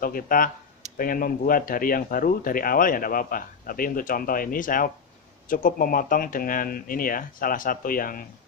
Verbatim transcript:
atau kita pengen membuat dari yang baru dari awal ya tidak apa-apa. Tapi untuk contoh ini saya cukup memotong dengan ini ya, salah satu yang